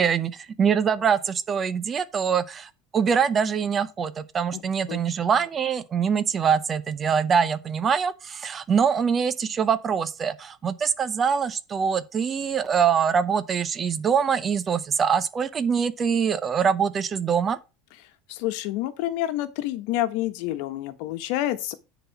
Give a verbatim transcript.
не не разобраться, что и где, то убирать даже и неохота, потому что нету ни желания, ни мотивации это делать. Да, я понимаю, но у меня есть еще вопросы. Вот ты сказала, что ты э, работаешь и из дома, и из офиса. А сколько дней ты э, работаешь из дома? Слушай, ну примерно три дня в неделю у меня получается.